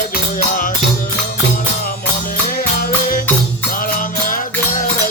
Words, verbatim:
જોયા